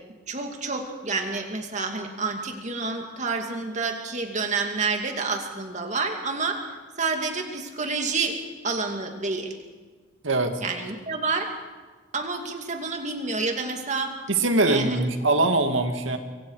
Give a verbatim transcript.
çok çok yani mesela hani antik Yunan tarzındaki dönemlerde de aslında var ama sadece psikoloji alanı değil. Evet. Yani yine var ama kimse bunu bilmiyor ya da mesela İsim verilmemiş, e, alan olmamış yani.